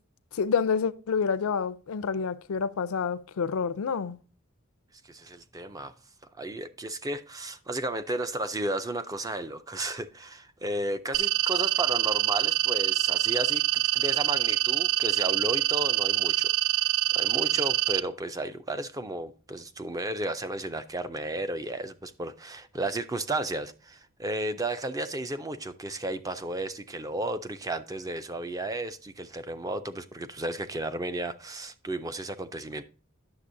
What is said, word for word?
Sí, donde se lo hubiera llevado, en realidad, ¿qué hubiera pasado? Qué horror, no. Es que ese es el tema. Ahí, aquí es que básicamente nuestra ciudad es una cosa de locos. Eh, casi cosas paranormales, pues así, así, de esa magnitud que se habló y todo, no hay mucho. No hay mucho, pero pues hay lugares como, pues tú me llegaste a mencionar que Armero y eso, pues por las circunstancias. Eh, de la alcaldía se dice mucho, que es que ahí pasó esto y que lo otro, y que antes de eso había esto y que el terremoto, pues porque tú sabes que aquí en Armenia tuvimos ese acontecimiento